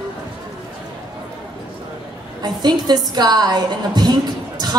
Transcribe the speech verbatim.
I think this guy in the pink